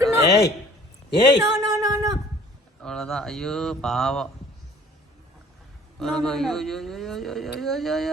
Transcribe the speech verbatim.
ஏய் ஏய் no no no no அவ்வளவுதான். ஐயோ பாவம். ஐயோ ஐயோ ஐயோ ஐயோ ஐயோ